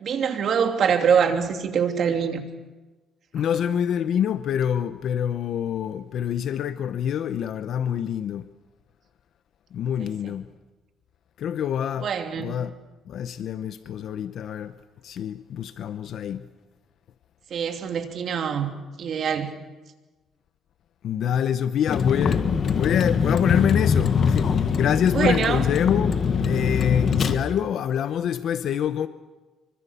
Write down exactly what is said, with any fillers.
Vinos nuevos para probar, no sé si te gusta el vino. No soy muy del vino, pero, pero, pero hice el recorrido y la verdad muy lindo, muy Sí, lindo. sí. Creo que voy a, voy Bueno, a, voy a decirle a mi esposa ahorita a ver si buscamos ahí. sí, es un destino ideal. Dale, Sofía, voy a, voy a, voy a ponerme en eso. Gracias por el Bueno, consejo. Eh, y si algo, hablamos después, te digo cómo